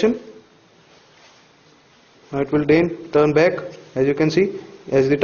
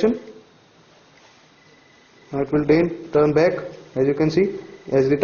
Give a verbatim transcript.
now it will turn back, as you can see, as the